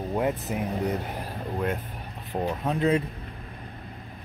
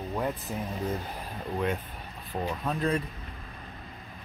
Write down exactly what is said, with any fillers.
Wet sanded with four hundred.